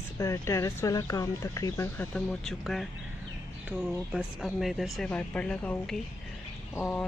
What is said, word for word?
terrace वाला काम तकरीबन ख़त्म हो चुका है, तो बस अब मैं इधर से वाइपर लगाऊंगी और